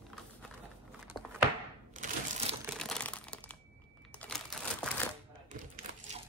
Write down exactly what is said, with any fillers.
(no speech)